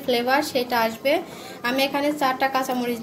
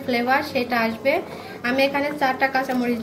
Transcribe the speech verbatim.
Flavour সেটা আসবে। আমি এখানে চারটা কাঁচামরিচ